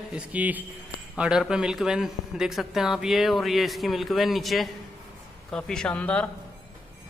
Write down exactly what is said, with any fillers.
इसकी आर्डर पे milk van देख सकते हैं आप ये, और ये इसकी मिल्क वैन नीचे काफ़ी शानदार।